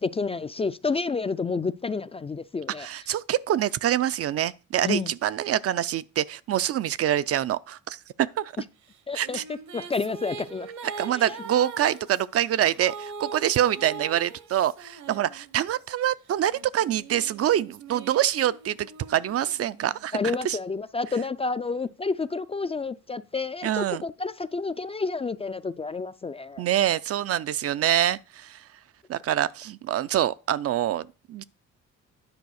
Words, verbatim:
できないし、一ゲームやるともうぐったりな感じですよね。そう、結構ね、疲れますよね。で、あれ一うん。番何が悲しいって、もうすぐ見つけられちゃうの。わかります、わかります。なんかまだごかいとかろっかいぐらいで、ここでしょみたいな言われると、ほら、たまたま隣とかにいて、すごい、どうどうしようっていう時とかありませんか？あなんかります、私、あります。あとなんか、あの、うっかり袋小路に行っちゃって、うえ、ちょっとこん。っから先に行けないじゃんみたいな時ありますね。ねえ、そうなんですよね。だから、まあ、そう、あの、